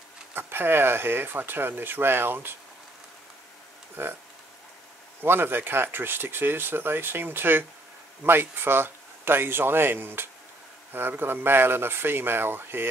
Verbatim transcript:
a pair here, if I turn this round, that one of their characteristics is that they seem to mate for days on end. Uh, we've got a male and a female here.